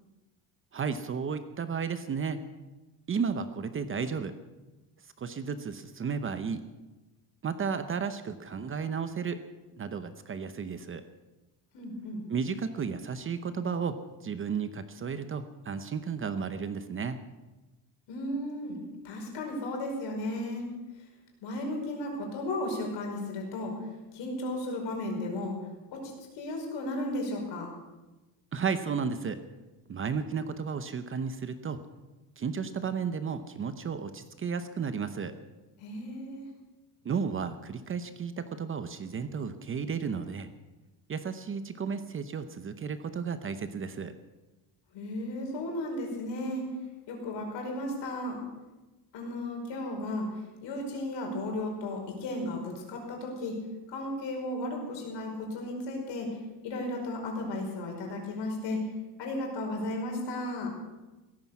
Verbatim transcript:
はい、そういった場合ですね。今はこれで大丈夫。少しずつ進めばいい。また新しく考え直せる。などが使いやすいです。うんうん。短く優しい言葉を自分に書き添えると安心感が生まれるんですね。うーん、確かにそうですよね。前向きな言葉を習慣にすると、緊張する場面でも落ち着きやすくなるんでしょうか？はい、そうなんです。前向きな言葉を習慣にすると、緊張した場面でも気持ちを落ち着けやすくなります。へえ。脳は繰り返し聞いた言葉を自然と受け入れるので、優しい自己メッセージを続けることが大切です。へえ、そうなんですね。よくわかりました。あの、今日は友人や同僚と意見がぶつかった時、関係を悪くしないコツについて、いろいろとアドバイスをいただきまして、ありがとうございました。